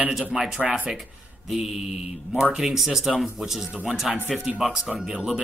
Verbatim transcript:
percentage of my traffic. The marketing system, which is the one-time fifty bucks, going to get a little bit